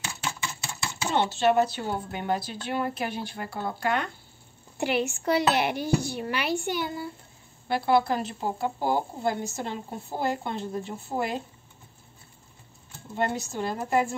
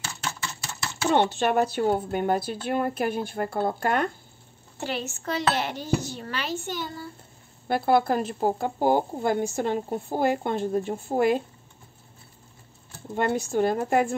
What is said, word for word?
Pronto, já bati o ovo bem batidinho. Aqui a gente vai colocar... três colheres de maisena. Vai colocando de pouco a pouco, vai misturando com fouet, com a ajuda de um fouet. Vai misturando até desmanchar.